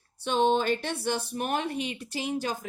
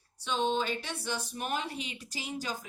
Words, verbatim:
So it is a small heat change of